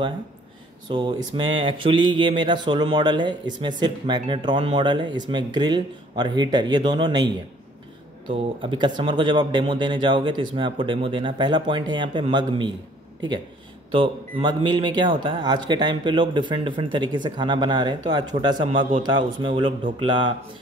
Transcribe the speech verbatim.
है। सो so, इसमें actually ये मेरा सोलो मॉडल है, इसमें सिर्फ मैग्नेट्रॉन मॉडल है, इसमें ग्रिल और हीटर ये दोनों नहीं है। तो अभी कस्टमर को जब आप डेमो देने जाओगे तो इसमें आपको डेमो देना। पहला पॉइंट है यहाँ पे मग मील, ठीक है। तो मग मील में क्या होता है, आज के टाइम पे लोग डिफरेंट डिफरेंट तरीके से खाना बना रहे हैं। तो आज छोटा सा मग होता है, उसमें वो लोग ढोकला